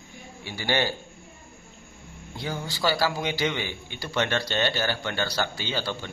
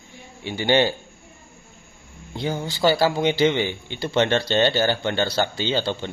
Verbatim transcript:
Intine ya wis koyo kampunge dhewe, itu Bandar Jaya daerah Bandar Sakti atau